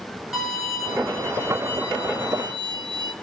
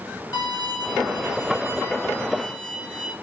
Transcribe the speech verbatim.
(no speech)